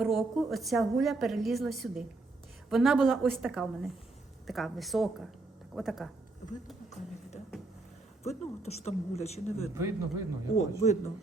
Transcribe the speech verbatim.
року оця гуля перелізла сюди. Вона була ось така у мене. Така висока. Отака. Видно на камері, так? Видно, то, що там гуля, чи не видно? Видно, видно. О, бачу. Видно.